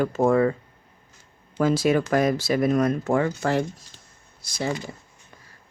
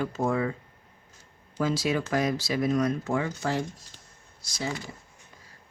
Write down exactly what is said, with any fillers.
four one zero five seven one four five seven.